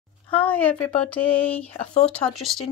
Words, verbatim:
Hi everybody, I thought I'd just